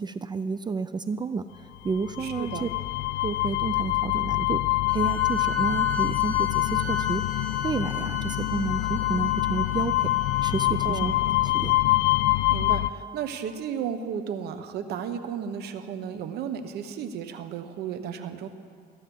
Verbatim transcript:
即时答疑作为核心功能。比如说呢，这就会动态的调整难度。A I 助手呢可以分布解析错题。未来呀，这些功能很可能会成为标配，持续提升体验。明白。那实际用互动啊和答疑功能的时候呢，有没有哪些细节常被忽略，但是很重